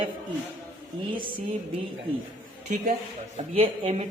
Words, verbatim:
F E ई C B E, ठीक है। अब ये एमिटर